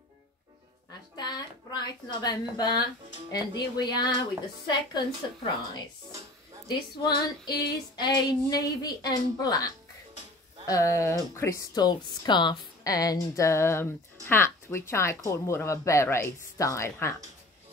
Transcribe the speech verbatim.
Hashtag Bright November, and here we are with the second surprise. This one is a navy and black uh, crystal scarf and um, hat, which I call more of a beret style hat.